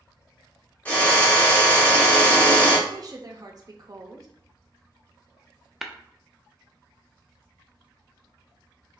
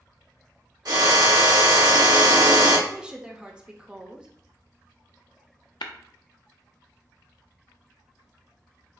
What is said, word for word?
Why should their hearts be cold?